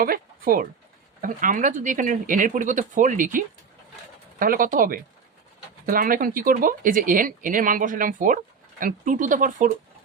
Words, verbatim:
হবে ফোর। এখন আমরা যদি এখানে এন এর পরিবর্তে ফোর লিখি তাহলে কত হবে? তাহলে আমরা এখন কি করব, এই যে এন এন এর মান বসালাম four, two to the power four